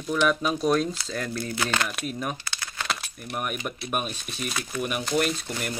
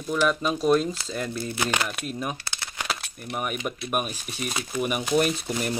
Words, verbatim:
po lahat ng coins, ayan, binibili natin, no? May mga iba't ibang specific po ng coins. Kung may